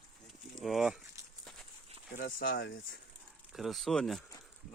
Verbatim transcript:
О, красавець. Красоня.